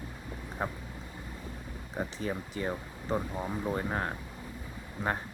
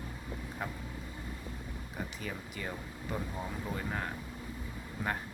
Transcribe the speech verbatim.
ครับกระเทียมเจียวต้นหอมโรยหน้านะ